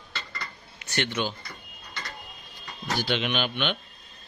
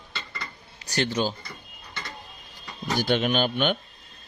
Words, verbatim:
ছিদ্র, যেটা কিনা আপনার